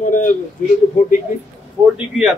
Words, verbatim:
four degree four degree